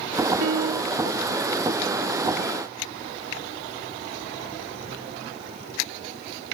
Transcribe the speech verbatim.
(no speech)